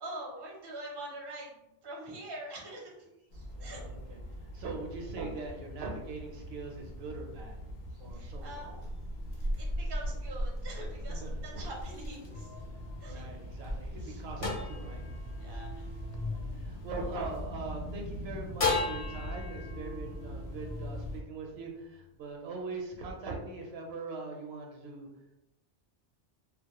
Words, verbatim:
Oh, where do I want to ride from here? So would you say that your navigating skills is good or bad, or so-so? um, it becomes good because of that happenings. Right, exactly. It could be costly too, right? Yeah. Well, uh, uh, thank you very much for your time. It's very been uh, good uh, speaking with you. But always contact me if ever uh, you want to